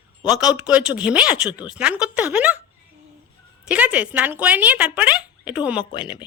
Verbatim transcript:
Workout করেছো, ঘেমে আছো তো, স্নান করতে হবে না? ঠিক আছে, স্নান করে নিয়ে তারপরে একটু হোমওয়ার্ক করে নেবে।